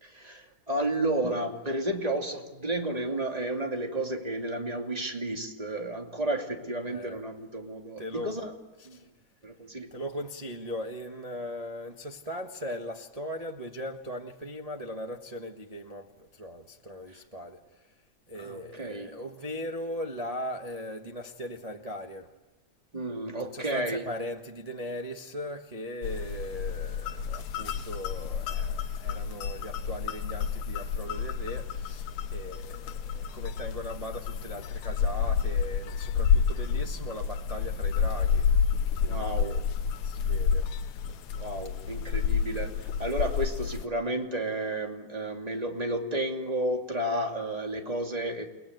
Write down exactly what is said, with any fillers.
Allora, per esempio House of Dragon è una, è una delle cose che è nella mia wish list, eh, ancora effettivamente Eh, non ho avuto modo. te Di lo, cosa me lo consigli? te lo consiglio. In, eh, in sostanza è la storia duecento anni prima della narrazione di Game of Thrones, Trono di Spade, Ah, ok. Eh, ovvero la eh, dinastia dei Targaryen. Mm, In ok. sostanza i parenti di Daenerys che eh, appunto eh, erano gli attuali regnanti qui al trono del re e come tengono a bada tutte le altre casate, soprattutto bellissimo la battaglia tra i draghi Wow. che si vede. Wow, incredibile. Allora questo sicuramente eh, me lo, me lo tengo tra eh, le cose